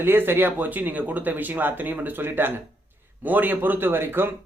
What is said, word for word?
அதுலேயே சரியாக போச்சு, நீங்கள் கொடுத்த விஷயங்கள் அத்தனையும் என்று சொல்லிட்டாங்க. மோடியை பொறுத்த வரைக்கும்